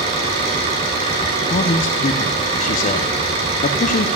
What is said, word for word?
"All these people," she said, "are pushing